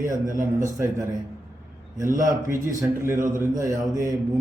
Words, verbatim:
ಅದನ್ನೆಲ್ಲ ನಡೆಸ್ತಾ ಇದ್ದಾರೆ. ಎಲ್ಲ ಪಿ ಜಿ ಸೆಂಟ್ರಲ್ ಇರೋದರಿಂದ ಯಾವುದೇ ಭೂಮಿ